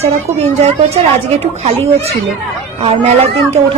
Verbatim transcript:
তারা খুব এনজয় করছে আর আজকে একটু খালিও ছিল আর মেলার দিনকে ওঠা